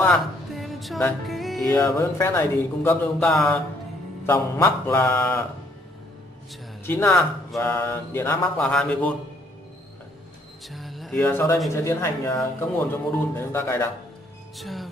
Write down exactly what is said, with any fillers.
à. Đây thì với con phép này thì cung cấp cho chúng ta dòng mắc là chín A và điện áp mắc là hai mươi vôn. Thì sau đây mình sẽ tiến hành cấp nguồn cho module để chúng ta cài đặt.